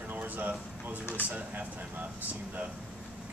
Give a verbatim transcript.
Or was, uh, what was it really said at halftime? Uh, seemed uh,